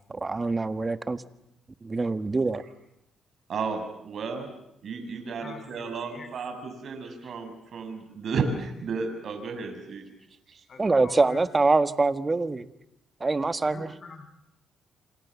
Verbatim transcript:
Well, I don't know where that comes from. We don't really do that. Oh well, you you got to tell all the five percenters from from the the. Oh, go ahead, see. I don't gotta tell them. That's not our responsibility. That ain't my cipher.